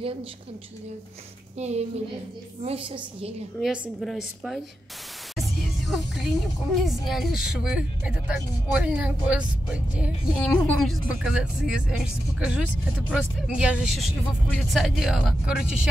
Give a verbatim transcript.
Леночка начали. И Эмили. Мы все съели. Я собираюсь спать. Съездила в клинику, мне сняли швы. Это так больно, господи. Я не могу вам сейчас показаться, если я вам сейчас покажусь. Это просто... Я же еще шлифовку лица делала. Короче, сейчас...